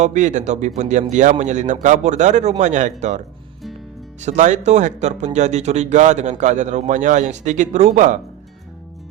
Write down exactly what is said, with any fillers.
Toby dan Toby pun diam-diam menyelinap kabur dari rumahnya Hector. Setelah itu Hector pun jadi curiga dengan keadaan rumahnya yang sedikit berubah.